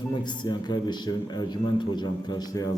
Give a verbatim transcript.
isteyen kardeşlerim Ercüment Hocam karşıya yazdı.